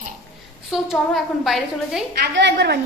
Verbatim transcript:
So চলো এখন বাইরে চলে যাই। আগেও একবার বানিয়ে